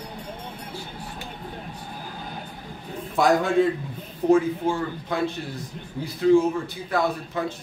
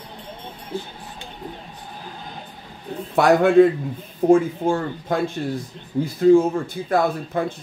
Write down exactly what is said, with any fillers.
five hundred forty-four punches. We threw over two thousand punches.